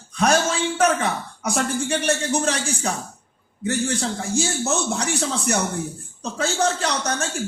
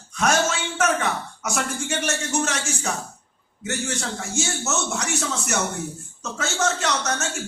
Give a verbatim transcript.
है वो इंटर का और सर्टिफिकेट लेके घूम रहा है किसका, ग्रेजुएशन का। ये बहुत भारी समस्या हो गई है। तो कई बार क्या होता है ना कि